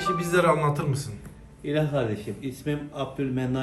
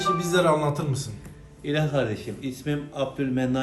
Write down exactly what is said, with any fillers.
İşi bizlere anlatır mısın? İle kardeşim, ismim Abdülmennan